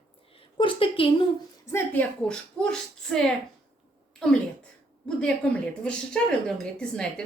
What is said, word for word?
Корж такий, ну, знаєте, як корж? Корж – це омлет. Буде як омлет. Ви ж жарили омлет, і знаєте,